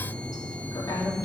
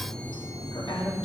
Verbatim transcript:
or Adam